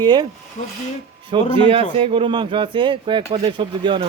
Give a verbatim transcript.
সবজি আছে, গরু মাংস আছে, কয়েক পদের সবজি দেওয়া